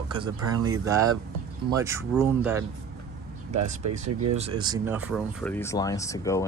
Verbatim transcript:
because apparently that much room that that spacer gives is enough room for these lines to go in.